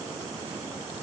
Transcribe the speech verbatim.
(no speech)